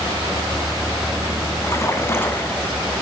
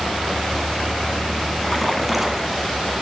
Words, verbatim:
(no speech)